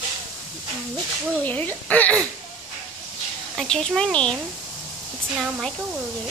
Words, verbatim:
I look weird. I changed my name. It's now Michael Willard.